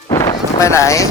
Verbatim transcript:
ไปไหน